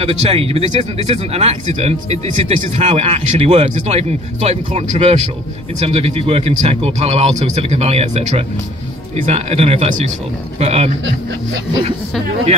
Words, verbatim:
The change. I mean, this isn't this isn't an accident. It, this is this is how it actually works. It's not even it's not even controversial in terms of if you work in tech or Palo Alto, Silicon Valley, et cetera. Is that I don't know if that's useful, but um, yeah.